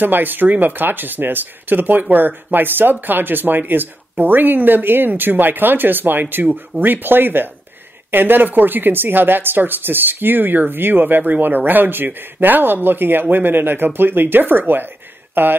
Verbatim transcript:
to my stream of consciousness to the point where my subconscious mind is bringing them into my conscious mind to replay them. And then, of course, you can see how that starts to skew your view of everyone around you. Now I'm looking at women in a completely different way. Uh,